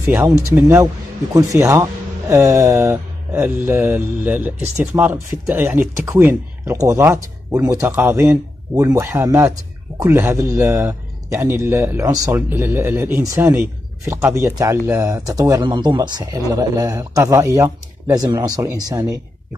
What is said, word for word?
فيها، ونتمناو يكون فيها آه الاستثمار في يعني التكوين القضاة والمتقاضين والمحاماة وكل هذا يعني العنصر الإنساني في القضية تاع تطوير المنظومة القضائية. لازم العنصر الإنساني